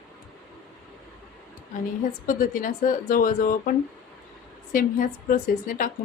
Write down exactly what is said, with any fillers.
आणि ह्याच पद्धतीने असं जवळजवळ पण सेम ह्याच प्रोसेसने टाकून